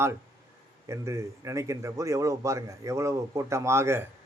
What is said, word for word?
என்று நினைக்கின்ற போது எவ்வளவு பாருங்கள், எவ்வளவு கூட்டமாக